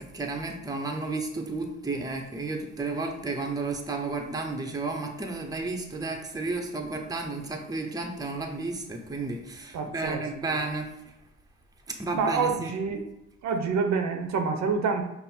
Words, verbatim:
chiaramente non l'hanno visto tutti, eh. Io tutte le volte quando lo stavo guardando dicevo oh, ma te lo l'hai visto Dexter? Io lo sto guardando, un sacco di gente non l'ha visto e quindi bene, Pazzesco. bene, va Ma bene, sì. oggi, oggi va bene, insomma, salutando,